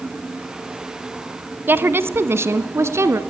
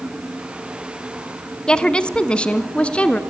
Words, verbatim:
Yet her disposition was generous.